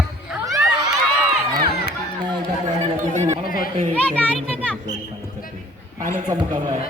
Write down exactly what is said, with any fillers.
पाण्याचा मुकाबला